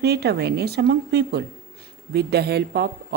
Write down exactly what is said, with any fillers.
create awareness among people. With the help of